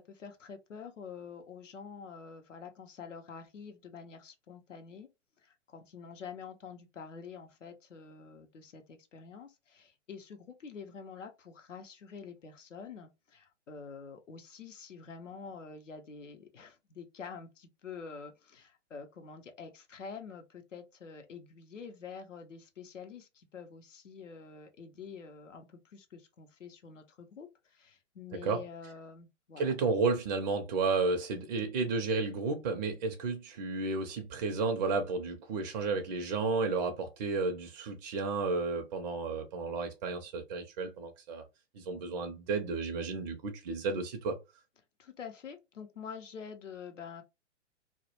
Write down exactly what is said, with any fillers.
peut faire très peur, heu, aux gens, heu, voilà, quand ça leur arrive de manière spontanée, quand ils n'ont jamais entendu parler, en fait, heu, de cette expérience et ce groupe, il est vraiment là pour rassurer les personnes, heu, aussi si vraiment, heu, il y a des des cas un petit peu, heu heu, comment dire? Extrêmes, peut-être, heu, aiguiller vers, heu, des spécialistes qui peuvent aussi, heu, aider, heu, un peu plus que ce qu'on fait sur notre groupe. Mais, D'accord. heu, Quel est voilà. ton rôle finalement, toi? Heu, c'est d et et de gérer le groupe, mais est-ce que tu es aussi présente, voilà, pour du coup échanger avec les gens et leur apporter, heu, du soutien, heu, pendant, heu, pendant leur expérience, heu, spirituelle, pendant que ça ils ont besoin d'aide, j'imagine, du coup, tu les aides aussi toi? Tout à fait. Donc moi, j'aide, heu, ben